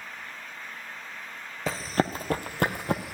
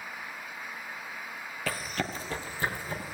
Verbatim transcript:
(no speech)